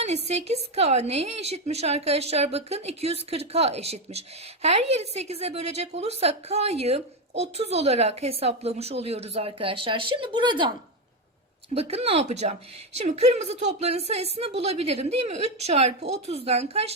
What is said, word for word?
Yani sekiz K neye eşitmiş arkadaşlar? Bakın iki yüz kırka eşitmiş. Her yeri sekize bölecek olursak K'yı otuz olarak hesaplamış oluyoruz arkadaşlar. Şimdi buradan bakın ne yapacağım? Şimdi kırmızı topların sayısını bulabilirim değil mi? üç çarpı otuzdan kaç